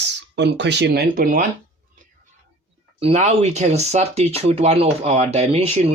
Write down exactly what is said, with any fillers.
on question nine point one. Now we can substitute one of our dimension